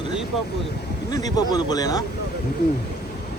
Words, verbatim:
டீப்பாக போகுது, இன்னும் டீப்பாக போகுது போலேண்ணா.